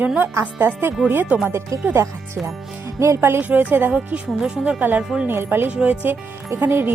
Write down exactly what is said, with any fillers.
জন্য আস্তে আস্তে ঘুরিয়ে তোমাদেরকে একটু দেখাচ্ছিলাম। নেল পালিশ রয়েছে, দেখো কি সুন্দর সুন্দর কালারফুল নেল পালিশ রয়েছে এখানে।